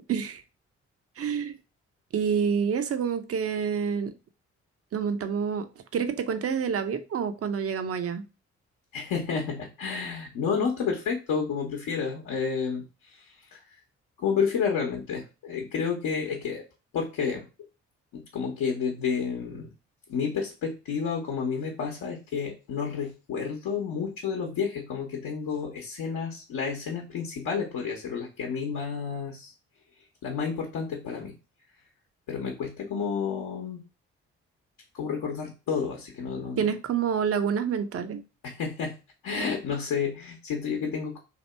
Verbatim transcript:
Y eso como que nos montamos. ¿Quieres que te cuente desde el avión o cuando llegamos allá? No, no, está perfecto, como prefieras. eh, como prefieras realmente. Eh, creo que es que, porque como que desde mi perspectiva o como a mí me pasa es que no recuerdo mucho de los viajes, como que tengo escenas, las escenas principales podría ser, o las que a mí más, las más importantes para mí. Pero me cuesta como, como recordar todo, así que no, no, Tienes como lagunas mentales. no sé, siento yo que tengo